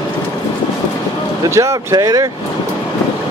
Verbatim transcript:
Good job, Tater.